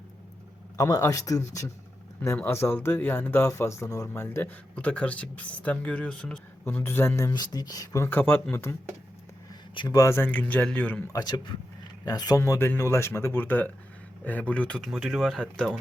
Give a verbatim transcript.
Ama açtığım için nem azaldı. Yani daha fazla normalde. Burada karışık bir sistem görüyorsunuz. Bunu düzenlemiştik. Bunu kapatmadım. Çünkü bazen güncelliyorum açıp. Yani son modeline ulaşmadı. Burada e, Bluetooth modülü var. Hatta onu